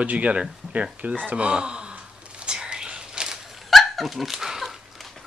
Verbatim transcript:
What'd you get her? Here, give this to Mama. Dirty.